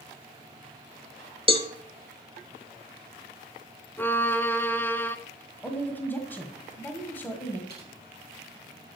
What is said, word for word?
Omega conjecture, very short unit.